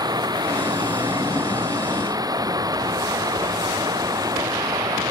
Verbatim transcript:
(no speech)